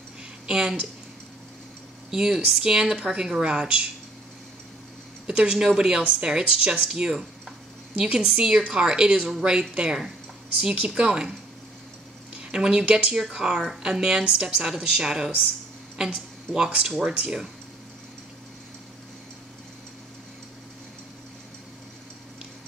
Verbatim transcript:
and you scan the parking garage, but there's nobody else there. It's just you. You can see your car. It is right there. So you keep going. And when you get to your car, a man steps out of the shadows and walks towards you.